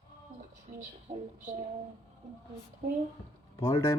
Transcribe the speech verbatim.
Ball diamond.